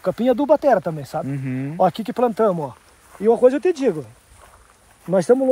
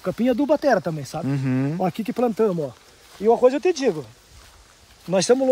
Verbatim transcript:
Campinho aduba a terra também, sabe? Uhum. Ó, aqui que plantamos, ó. E uma coisa eu te digo. Nós estamos